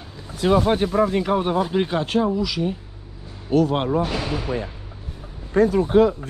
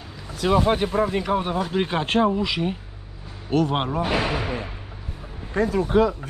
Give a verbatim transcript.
Se va face praf din cauza faptului că acea ușă o va lua după ea. Pentru că